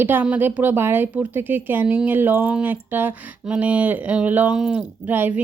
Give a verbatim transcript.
এটা আমাদের পুরো বারুইপুর থেকে ক্যানিংয়ে লং একটা মানে লং ড্রাইভিং